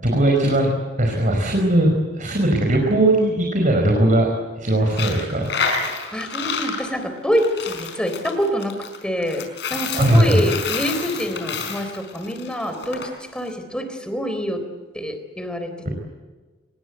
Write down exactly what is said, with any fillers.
僕が一番、なんですか、まあ、住む、住むというか旅行に行くならどこが一番おすすめですか？あ、私なんかドイツ実は行ったことなくて、なんかすごいイギリス人の友達とかみんなドイツ近いし、ドイツすごいいいよって言われて